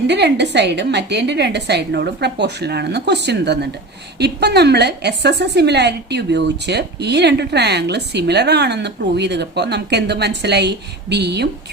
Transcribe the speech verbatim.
ഇതിന്റെ രണ്ട് സൈഡും മറ്റേന്റെ രണ്ട് സൈഡിനോടും പ്രപ്പോർഷണൽ ആണെന്ന് ക്വസ്റ്റ്യൻ തന്നിട്ടുണ്ട്. ഇപ്പൊ നമ്മൾ എസ് എസ് സിമിലാരിറ്റി ഉപയോഗിച്ച് ഈ രണ്ട് ട്രയാങ്കിൾ സിമിലർ ആണെന്ന് പ്രൂവ് ചെയ്തപ്പോൾ നമുക്ക് എന്ത് മനസ്സിലായി? ബിയും